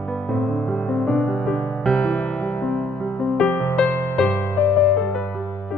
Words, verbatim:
(no speech)